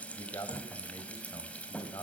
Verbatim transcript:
Obrigado por